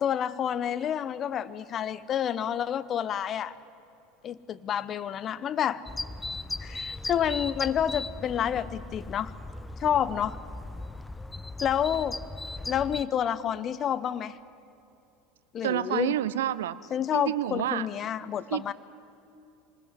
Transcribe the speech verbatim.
ตัวละครในเรื่องมันก็แบบมีคาแรคเตอร์เนาะแล้วก็ตัวร้ายอ่ะไอ้ตึกบาเบลนั้นอะมันแบบคือมันมันก็จะเป็นร้ายแบบจิตๆเนาะชอบเนาะแล้วแล้วมีตัวละครที่ชอบบ้างไหมตัวละครที่หนูชอบเหรอฉันชอบคนคนนี้บทประมาณ